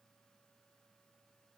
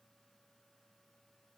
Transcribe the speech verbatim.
(no speech)